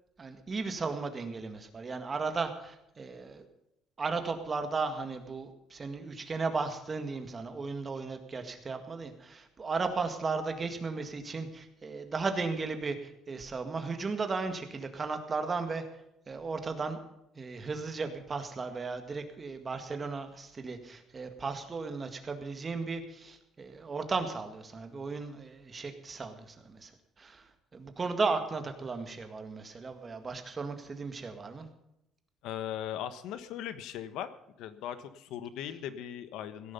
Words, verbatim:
Yani iyi bir savunma dengelemesi var. Yani arada e, ara toplarda hani bu senin üçgene bastığın diyeyim sana oyunda oynayıp gerçekte yapmadın. Bu ara paslarda geçmemesi için e, daha dengeli bir e, savunma. Hücumda da aynı şekilde kanatlardan ve e, ortadan e, hızlıca bir paslar veya direkt e, Barcelona stili e, paslı oyunla çıkabileceğin bir e, ortam sağlıyor sana. Bir oyun e, şekli sağlıyor sana mesela. E, bu konuda aklına takılan bir şey var mı mesela veya başka sormak istediğim bir şey var mı? Ee, aslında şöyle bir şey var. Daha çok soru değil de bir aydınlanma